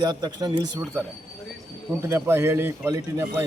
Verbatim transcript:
ಆದ ತಕ್ಷಣ ನಿಲ್ಲಿಸ್ಬಿಡ್ತಾರೆ. ಕುಂಟು ನೆಪ ಹೇಳಿ, ಕ್ವಾಲಿಟಿ ನೆಪ